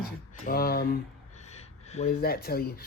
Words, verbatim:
Um, what does that tell you?